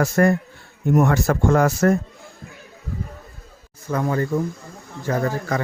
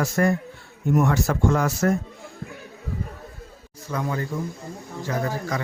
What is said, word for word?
আছে, imo WhatsApp খোলা আছে। আসসালামু আলাইকুম। যাদের